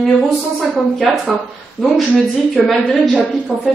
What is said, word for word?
Numéro cent cinquante-quatre. Donc je me dis que malgré que j'applique en fait